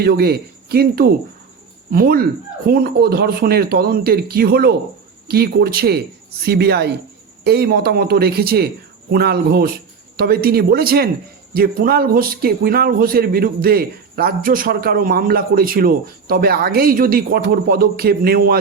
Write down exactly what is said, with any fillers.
যোগে। কিন্তু মূল খুন ও ধর্ষণের তদন্তের কি হলো, কি করছে সিবিআই, এই মতামত রেখেছে কুণাল ঘোষ। তবে তিনি বলেছেন যে কুণাল ঘোষকে কুণাল ঘোষের বিরুদ্ধে রাজ্য সরকারও মামলা করেছিল, তবে আগেই যদি কঠোর পদক্ষেপ নেওয়া